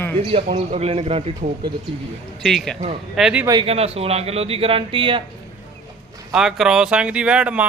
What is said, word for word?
ਇਹਦੀ ਆਪਾਂ ਨੂੰ ਅਗਲੇ ਨੇ ਗਾਰੰਟੀ ਠੋਕ ਕੇ ਦਿੱਤੀ ਦੀ ਹੈ। ਠੀਕ ਹੈ। ਇਹਦੀ ਬਾਈ ਕਹਿੰਦਾ सोलह किलो ਦੀ ਗਾਰੰਟੀ ਆ। ਆ ਕ੍ਰੋਸ ਅੰਗ ਦੀ ਵੈੜ